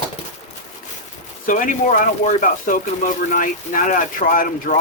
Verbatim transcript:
So anymore, I don't worry about soaking them overnight. Now that I've tried them dry.